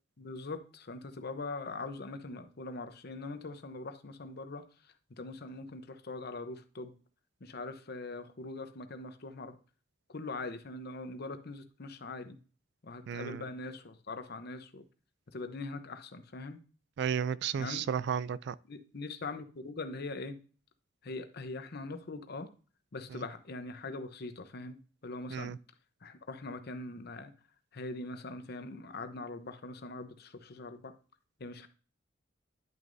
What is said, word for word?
بالظبط. فانت تبقى بقى عاوز اماكن مقفوله، ما اعرفش إيه. انما انت مثلا لو رحت مثلا بره، انت مثلا ممكن تروح تقعد على روف توب، مش عارف آه، خروجه في مكان مفتوح، ما اعرف، كله عادي، فاهم؟ انت مجرد تنزل تتمشى عادي، وهتقابل بقى امم. ناس وهتتعرف على ناس، وهتبقى الدنيا هناك احسن، فاهم؟ ايوه، ميك سنس يعني الصراحة، عندك حق. نفسي اعمل خروجه اللي هي ايه، هي هي احنا هنخرج اه، بس تبقى يعني حاجة بسيطة، فاهم؟ اللي هو امم. مثلا احنا رحنا مكان آه، هادي مثلا، فاهم؟ قعدنا على البحر مثلا، قعدت تشرب شيشة على البحر، هي مش